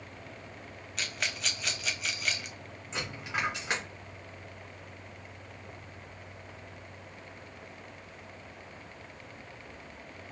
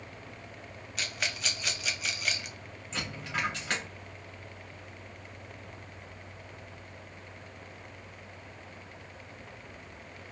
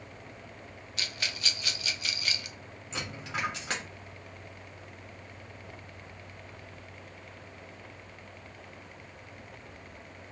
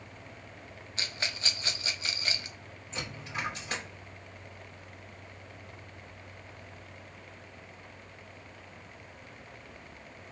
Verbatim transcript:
(no speech)